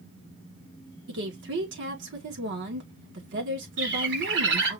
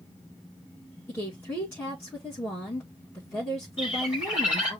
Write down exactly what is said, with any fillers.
He gave three taps with his wand. The feathers flew by millions up